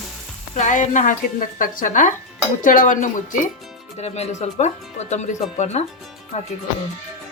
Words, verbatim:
ಫ್ರೈಯನ್ನು ಹಾಕಿದ ತಕ್ಷಣ ಮುಚ್ಚಳವನ್ನು ಮುಚ್ಚಿ ಇದರ ಮೇಲೆ ಸ್ವಲ್ಪ ಕೊತ್ತಂಬರಿ ಸೊಪ್ಪನ್ನು ಹಾಕಿಕೊಳ್ಳೋಣ.